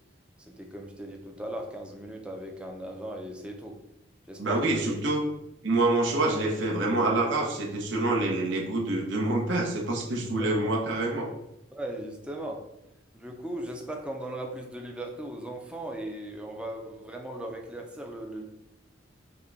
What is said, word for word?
C'était comme je t'ai dit tout à l'heure, quinze minutes avec un agent et c'est tout. J'espère Ben oui, que... surtout, moi, mon choix, je l'ai fait vraiment à l'arrache. C'était selon les, les goûts de, de mon père. C'est pas ce que je voulais moi, carrément. Ouais, justement. Du coup, j'espère qu'on donnera plus de liberté aux enfants et on va vraiment leur éclaircir le, le